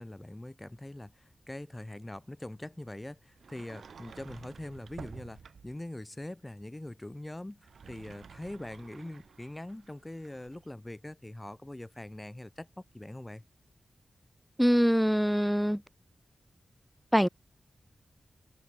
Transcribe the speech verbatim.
Nên là bạn mới cảm thấy là cái thời hạn nộp nó chồng chất như vậy á. Thì, ờ, ừm, cho mình hỏi thêm là ví dụ như là những cái người sếp nè, những cái người trưởng nhóm thì, ờ, thấy bạn nghỉ ng nghỉ ngắn trong cái, ơ, lúc làm việc á, thì họ có bao giờ phàn nàn hay là trách móc gì bạn hông bạn? Ừm. Phàn